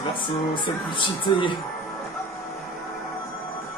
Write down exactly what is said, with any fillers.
Verso semplicité.